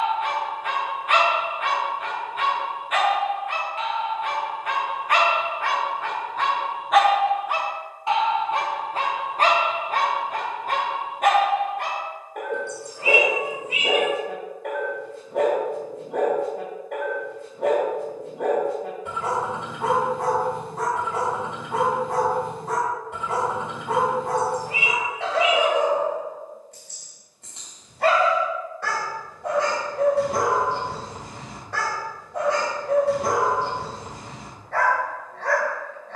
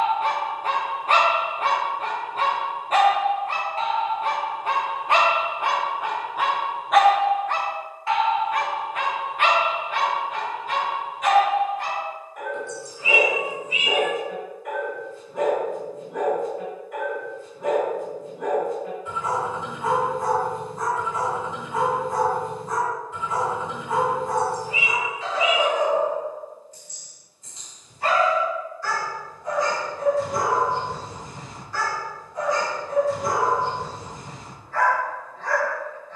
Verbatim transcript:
(no speech)